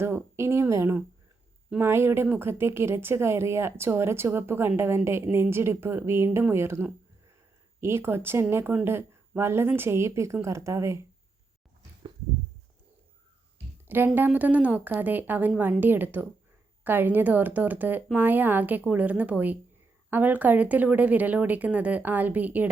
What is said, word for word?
അതോ ഇനിയും വേണോ? മായയുടെ മുഖത്തേക്ക് ഇരച്ചു കയറിയ ചോരച്ചുവപ്പ് കണ്ടവൻ്റെ നെഞ്ചിടിപ്പ് വീണ്ടും ഉയർന്നു. ഈ കൊച്ചെന്നെ കൊണ്ട് വല്ലതും ചെയ്യിപ്പിക്കും കർത്താവേ. രണ്ടാമതൊന്നും നോക്കാതെ അവൻ വണ്ടിയെടുത്തു. കഴിഞ്ഞതോർത്തോർത്ത് മായ ആകെ കുളിർന്നു പോയി. അവൾ കഴുത്തിലൂടെ വിരലോടിക്കുന്നത് ആൽബി ഇട